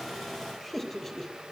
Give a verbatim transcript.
(no speech)